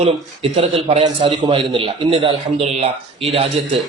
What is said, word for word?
പോലും ഇത്തരത്തിൽ പറയാൻ സാധിക്കുമായിരുന്നില്ല. ഇന്നിത് അൽഹംദുലില്ലാഹ് ഈ രാജ്യത്ത്